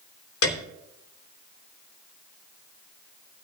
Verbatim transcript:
(no speech)